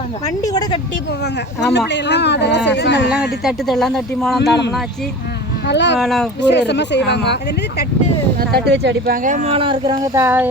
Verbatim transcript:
வண்டி கூட கட்டி போவாங்க. ஆமா, அதெல்லாம் கட்டி தட்டு தள்ளலாம் தட்டி மோளம் தாளம்லாம் வச்சு நல்லா விசேஷமா செய்வாங்க. தட்டு தட்டு வச்சு அடிப்பாங்க. மோளம் இருக்கிறவங்க